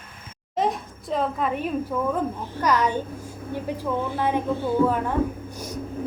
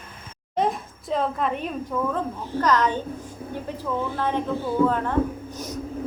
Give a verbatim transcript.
കറിയും ചോറും ഒക്കെ ആയി. ഇനിയിപ്പോൾ ചോറിനാനൊക്കെ പോവുകയാണ്.